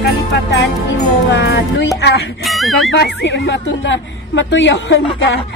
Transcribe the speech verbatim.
kalipatan imong uh, luya, magbase matuna, matuyawan ka.